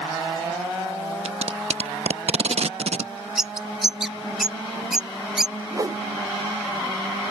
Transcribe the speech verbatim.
(no speech)